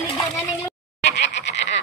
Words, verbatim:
Bigyan na ng